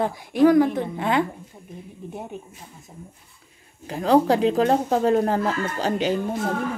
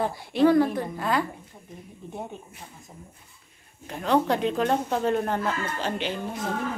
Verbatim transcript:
Ingon man to, ha? Gidari kung kakasamo. Gano, kadir ko lang ko kabalo na magpuan di ay mo.